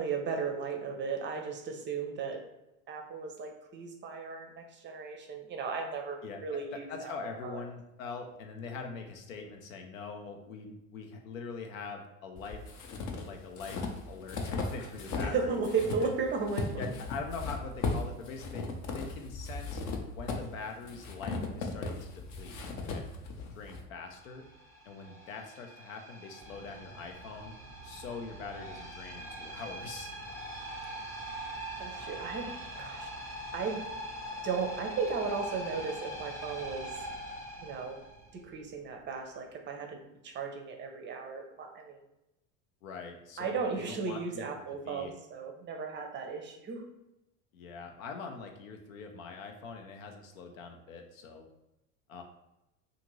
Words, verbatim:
a better light of it. I just assumed that Apple was like, please buy our next generation. You know, I've never yeah, really that, used that's how everyone felt. And then they had to make a statement saying, no, we we literally have a life, like a life alert thing for your battery. Life alert, oh my yeah, I don't know how, what they call it, but basically they, they can sense when the battery's life is starting to deplete and drain faster. And when that starts to happen, they slow down your iPhone so your battery doesn't drain in two hours. That's true. I, gosh, I don't, I think I would also notice if my phone was, you know, decreasing that fast, like if I had to be charging it every hour. I mean, right. So I don't usually don't use Apple phones, so never had that issue. Yeah, I'm on like year three of my iPhone and it hasn't slowed down a bit, so uh,